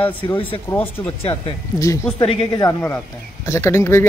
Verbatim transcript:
सिरोही से क्रॉस जो बच्चे आते हैं जी, उस तरीके के जानवर आते हैं। अच्छा, कटिंग पे भी